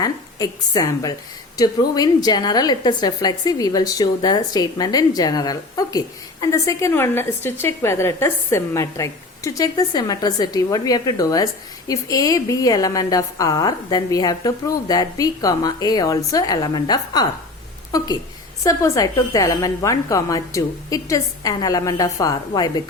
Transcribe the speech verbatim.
An example. To prove in general it is reflexive, we will show the statement in general. Okay. And the second one is to check whether it is symmetric. To check the symmetricity, what we have to do is, if A be element of R, then we have to prove that B comma A also element of R. Okay. Suppose I took the element one comma two. It is an element of R. Why? Because